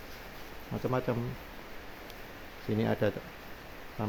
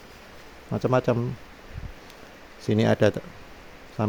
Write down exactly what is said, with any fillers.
macam-macam. Sini ada